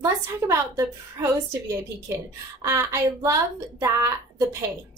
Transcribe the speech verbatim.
let's talk about the pros to V I P Kid. Uh, I love that the pay.